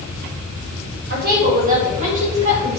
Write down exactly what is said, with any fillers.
Our table was of dimensions cut into